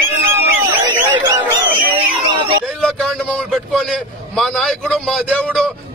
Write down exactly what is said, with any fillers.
జైల్లో కాండ మమ్మల్ని పెట్టుకొని మా నాయకుడు మా దేవుడు